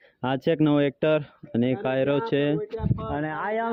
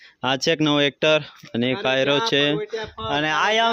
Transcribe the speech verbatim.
આ છે એક નવો એક્ટર અને એક આયરો છે અને આ